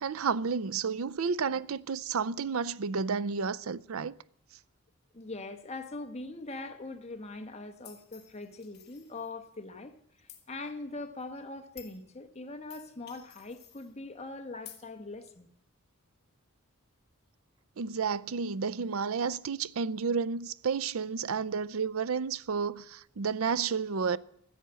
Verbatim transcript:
and humbling. So you feel connected to something much bigger than yourself, right? Yes, uh, so being there would remind us of the fragility of the life and the power of the nature. Even a small hike could be a lifetime lesson. Exactly. The Himalayas teach endurance, patience, and a reverence for the natural world.